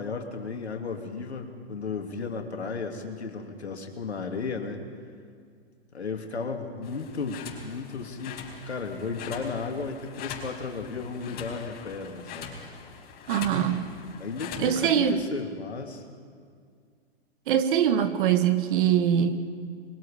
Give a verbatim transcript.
maior também, água viva, quando eu via na praia, assim, que, que elas ficam na areia, né? Aí eu ficava muito, muito assim, cara, eu vou entrar na água, vai ter três, quatro água viva, vamos me dar a minha perna, sabe? Aham. Ainda que eu sei, mas... eu sei uma coisa que